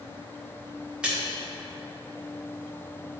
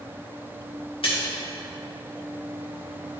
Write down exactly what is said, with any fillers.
(no speech)